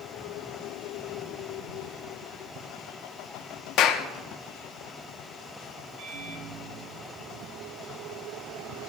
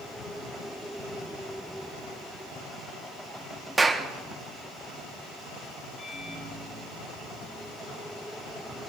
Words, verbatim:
(no speech)